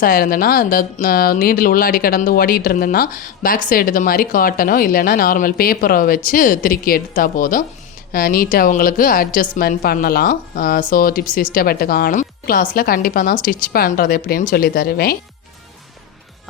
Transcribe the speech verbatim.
ஆயிருந்தேன்னா அந்த நீடில் உள்ளாடி கடந்து ஓடிட்டு இருந்தேன்னா பேக் சைடு இது மாதிரி காட்டனோ இல்லைன்னா நார்மல் பேப்பரோ வச்சு திருக்கி எடுத்தால் போதும். நீட்டாக உங்களுக்கு அட்ஜஸ்ட்மெண்ட் பண்ணலாம். ஸோ டிப்ஸ் இஷ்டப்பட்டு காணும். கிளாஸில் கண்டிப்பாக தான் ஸ்டிச் பண்ணுறது எப்படின்னு சொல்லி தருவேன்.